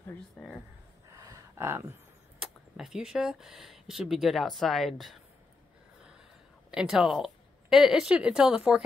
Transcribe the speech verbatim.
There's there. Um, my fuchsia, it should be good outside until it, it should until the forecast.